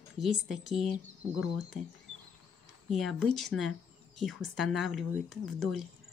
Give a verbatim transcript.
есть такие гроты. И обычно их устанавливают вдоль